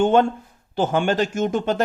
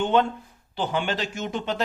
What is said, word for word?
Q one, तो हमें तो क्यू टू पता